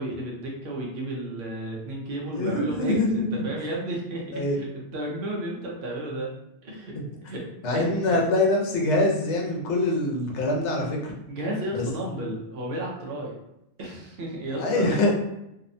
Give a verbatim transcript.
يقلب الدكة ويجيب الاتنين كيبل ويعمل لهم اكس، انت فاهم يا ابني؟ ايوه. انت مجنون اللي انت بتعمله ده. مع ان هتلاقي نفس جهاز يعمل كل الكلام ده على فكرة. جهاز ايه يا اسطى؟ بس دمبل، هو بيلعب تراي. يا اسطى. ايوه.